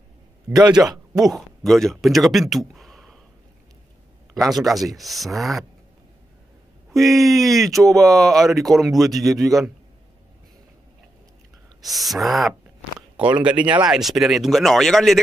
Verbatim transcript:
Gajah, buh, gajah, penjaga pintu. Langsung kasih, sat. Wih, coba ada di kolom dua tiga itu kan. Sat. Kalau nggak dinyalain sepedanya itu nggak, no ya kan, lihat